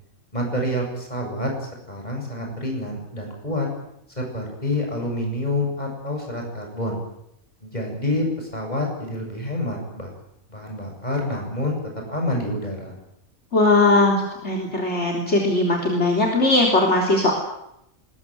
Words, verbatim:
Material pesawat sekarang sangat ringan dan kuat, seperti aluminium atau serat karbon. Jadi, pesawat jadi lebih hemat bak- bahan bakar, namun tetap aman di udara. Wah, keren-keren. Jadi makin banyak nih informasi soal